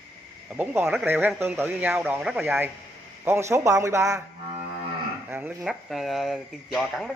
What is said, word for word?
Bốn con rất đều ha, tương tự như nhau, đòn rất là dài. Con số ba mươi ba, à, lưng nách, à, cái giò cắn rất